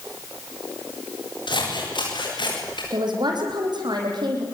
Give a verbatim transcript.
There was once upon a time a king